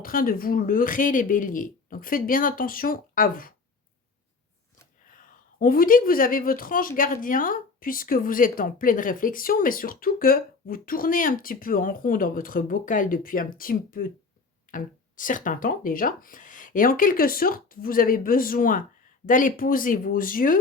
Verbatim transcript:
en train de vous leurrer les béliers. Donc, faites bien attention à vous. On vous dit que vous avez votre ange gardien puisque vous êtes en pleine réflexion, mais surtout que vous tournez un petit peu en rond dans votre bocal depuis un petit peu, un certain temps déjà. Et en quelque sorte, vous avez besoin d'aller poser vos yeux